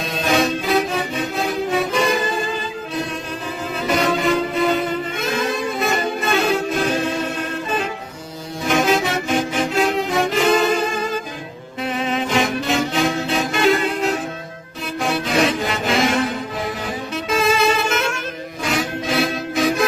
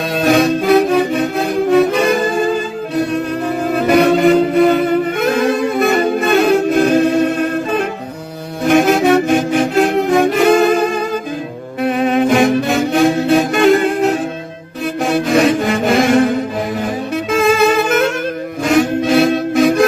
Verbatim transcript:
(no speech)